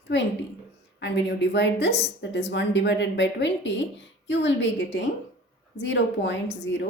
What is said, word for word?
twenty. And when you divide this, that is one divided by twenty, you will be getting zero point zero